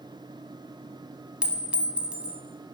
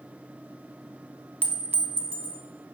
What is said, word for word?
(no speech)